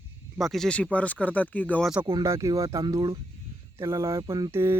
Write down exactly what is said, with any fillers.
बाकीचे शिफारस करतात की गव्हाचा कोंडा किंवा तांदूळ त्याला लावाय, पण ते